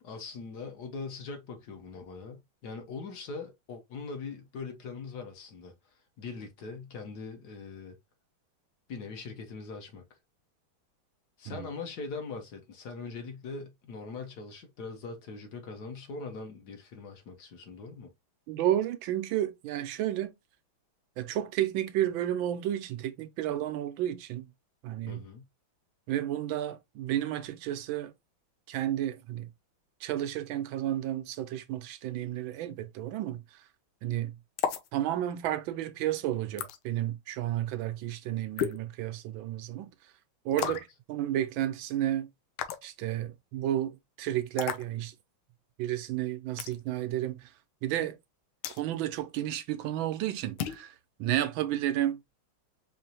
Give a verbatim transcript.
aslında. O da sıcak bakıyor buna bayağı. Yani olursa onunla bir böyle planımız var aslında. Birlikte kendi e, bir nevi şirketimizi açmak. Sen Hmm. ama şeyden bahsettin. Sen öncelikle normal çalışıp biraz daha tecrübe kazanıp sonradan bir firma açmak istiyorsun, doğru mu? Doğru, çünkü yani şöyle, ya çok teknik bir bölüm olduğu için, teknik bir alan olduğu için Hı hani, hı. ve bunda benim açıkçası kendi hani çalışırken kazandığım satış matış deneyimleri elbette var ama hani tamamen farklı bir piyasa olacak benim şu ana kadarki iş deneyimlerime kıyasladığımız zaman. Orada Evet. piyasanın beklentisine, işte bu trikler, yani işte birisini nasıl ikna ederim. Bir de konu da çok geniş bir konu olduğu için ne yapabilirim?